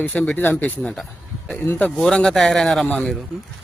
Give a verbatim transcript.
విషయం పెట్టి చంపేసిందంట. ఇంత ఘోరంగా తయారైనారమ్మా మీరు.